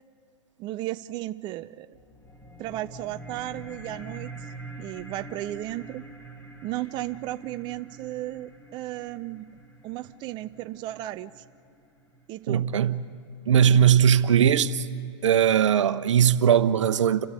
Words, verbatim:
no dia seguinte trabalho só à tarde e à noite e vai por aí dentro. Não tenho propriamente uh, uma rotina em termos horários. E tu? Ok. Mas, mas tu escolheste uh, isso por alguma razão em